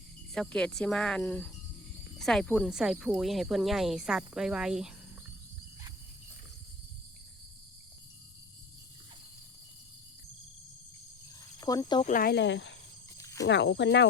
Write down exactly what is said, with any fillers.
เสาเกตสิมาใส่ผุ่นใส่ปุ๋ยให้เพิ่นใหญ่สัตว์ไวๆพ้นตกร้ายเลยเหงาเพิ่นเน่า